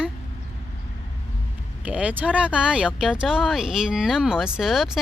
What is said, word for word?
이렇게 철화가 엮여져 있는 모습